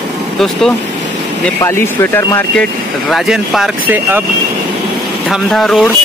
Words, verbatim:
दोस्तों Nepali sweater market राजन park से अब धमधा रोड